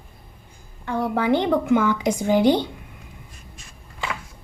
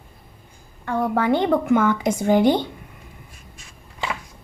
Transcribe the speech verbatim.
Our bunny bookmark is ready.